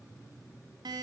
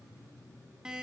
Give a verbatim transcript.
(no speech)